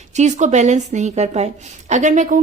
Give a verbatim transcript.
चीज को बैलेंस नहीं कर पाए। अगर मैं कहूँ